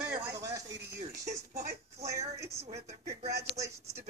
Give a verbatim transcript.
mayor for the last eighty years. His wife Claire is with him. Congratulations to Bill.